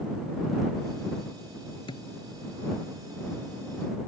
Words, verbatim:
(no speech)